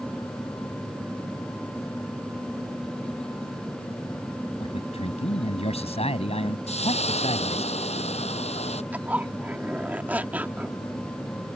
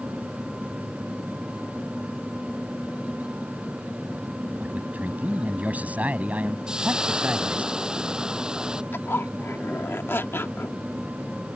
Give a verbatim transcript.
With drinking and your society, I am quite beside myself.